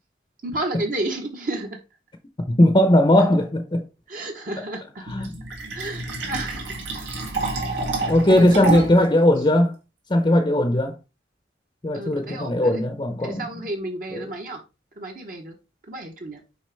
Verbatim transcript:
Mod là cái gì? Mod là mod. Ok, thế xem cái kế hoạch đấy ổn chưa? Xem kế hoạch đấy ổn chưa? Kế hoạch du lịch cái này ổn nhá. Thế xong thì mình về thứ mấy nhỉ? Thứ mấy thì về được? Thứ bảy hay chủ nhật?